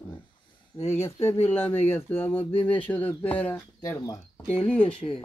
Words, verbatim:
Γι' αυτό μιλάμε γι' αυτό. Άμα μπει μέσα εδώ πέρα, τελείωσε.